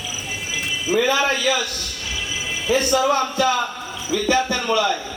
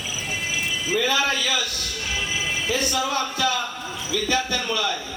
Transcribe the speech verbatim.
मिळणारं यश हे सर्व आमच्या विद्यार्थ्यांमुळे आहे।